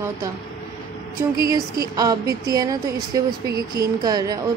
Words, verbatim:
होता, क्योंकि ये उसकी आप बीती है ना, तो इसलिए वो इस पर यकीन कर रहा है। और